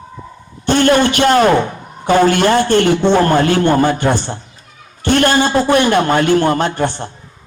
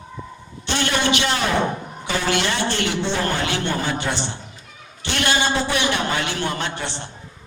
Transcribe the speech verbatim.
Kila uchao kauli yake ilikuwa mwalimu wa madrasa. Kila anapokwenda mwalimu wa madrasa.